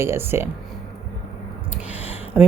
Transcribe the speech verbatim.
গেছে। আমি